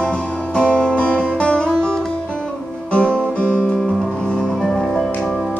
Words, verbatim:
(no speech)